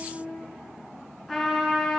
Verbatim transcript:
(no speech)